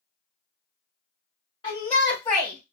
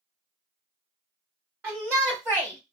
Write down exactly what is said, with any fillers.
I'm not afraid.